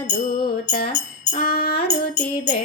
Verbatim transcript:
ದೂತ ಆರುತಿ